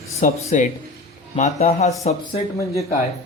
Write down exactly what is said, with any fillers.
Subset. मग आता हा सबसेट म्हणजे काय